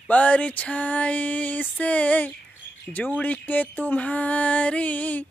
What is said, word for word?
परछाई से जुड़ के तुम्हारी